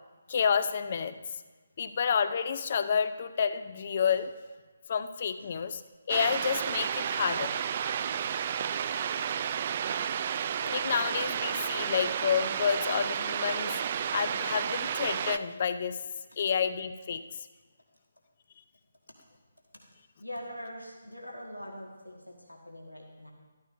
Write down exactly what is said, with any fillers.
chaos and minutes. People already struggle to tell real from fake news. A I just make it harder. Like nowadays we see like uh, girls or women are, have been threatened by this A I deepfakes. Yeah, there are, there are a lot of things that's happening right now.